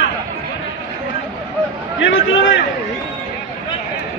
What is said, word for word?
ये